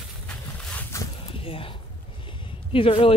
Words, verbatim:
Yeah, these are early